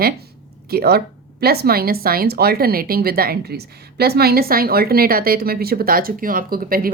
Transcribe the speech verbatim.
है कि और plus minus science alternating with the entries. Plus minus sign alternate आता है तो मैं पीछे बता चुकी हूँ आपको कि पहली